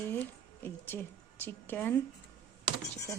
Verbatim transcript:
এই যে chicken chicken